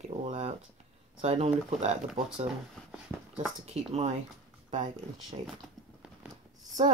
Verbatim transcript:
it all out. So I normally put that at the bottom just to keep my bag in shape. So